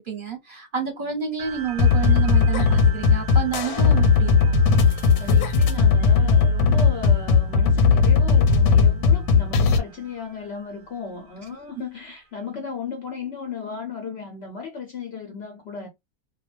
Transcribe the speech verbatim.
இருப்பீங்க. அந்த குழந்தைங்களையும் நீங்க உங்க குழந்தைங்க மாரி தானே பார்த்துக்கிறீங்க. அப்ப அந்த அனுபவம் எப்படி இருக்கும்? அது எப்படின்னாங்க, ரொம்ப மனசு நிறைவா இருக்குங்க. எவ்வளோ நமக்கு பிரச்சனையாங்க இல்லாம இருக்கும். ஆ நமக்கு தான் ஒண்ணு போனா இன்னொன்னு வான்னு வருமே, அந்த மாரி பிரச்சனைகள் இருந்தா கூட